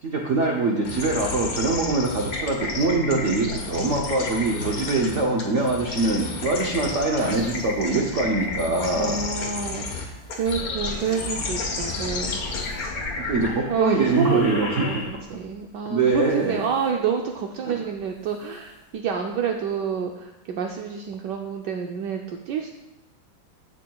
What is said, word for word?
진짜 그날 뭐 이제 집에 가서 저녁 먹으면서 가족들한테 부모님들한테 얘기했어요. 엄마 아빠 저기 저 집에 이사 온 동양 아저씨는 그 아저씨만 사인을 안 해주시다고 이랬을 거 아닙니까? 아, 그럴 수 있죠. 이제 걱정이 되는 거예요. 아, 네. 그렇겠네요. 아, 너무 또 걱정되시겠네요. 또 이게 안 그래도 이렇게 말씀해주신 그런 부분 때문에 눈에 또 띌 수.